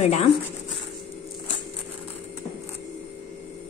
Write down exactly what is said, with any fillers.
ഇടാം.